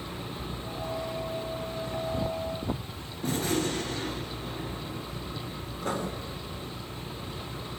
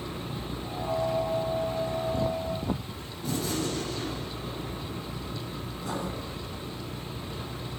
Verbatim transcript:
(no speech)